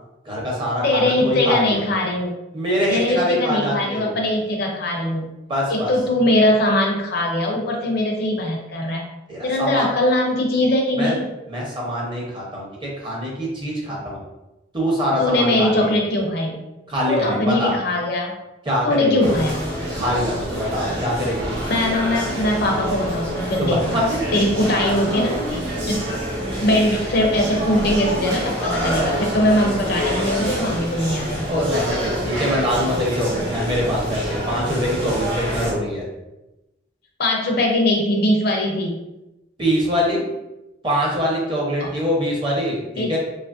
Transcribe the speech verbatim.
घर का सारा तेरे खाना तू ही हिस्से का खाती नहीं है। खा रही हूँ। मेरे तेरे हिस्से का भी हिस्से का खा नहीं खा रही जाती हूँ, है। अपने हिस्से का खा रही हूँ। बस एक तो बस। तू मेरा सामान खा गया, ऊपर से मेरे से ही बहस कर रहा है। तेरा तेरे अंदर सामान। अक्ल नाम की चीज है कि मैं नहीं? मैं सामान नहीं खाता हूँ, ठीक है, खाने की चीज खाता हूँ। तू सारा तूने सामान खा मेरी रही है। चॉकलेट क्यों खाई? खा ली तू मैंने, अपनी बता। भी खा गया। क्या तूने क्यों करेगी? खाया? खा लिया मैंने, बता क्या करेगी? मैं ना मैं मैं पापा को बताऊंगा, फिर तो देखो बस। तेरी कुटाई होती है ना, जो बेड से ऐसे फूटे गिरते हैं ना, तब पता चलेगा। फिर तो मैं मम्मी को डांटेगी, मुझे तो मम्मी को नहीं आता। और क्या? ठीक है, मैं डाल दूंगा तेरी चॉकलेट है मेरे पास, पैसे पाँच रुपए की चॉकलेट है, हो रही है। पांच रुपए की नहीं थी, बीस वाली थी। बीस वाली? पांच वाली चॉकलेट थी वो, बीस वाली, ठीक है।